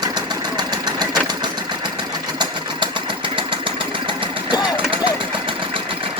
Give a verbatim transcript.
(no speech)